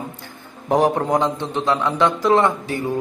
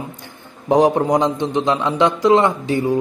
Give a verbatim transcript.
bahwa permohonan tuntutan Anda telah diluluskan.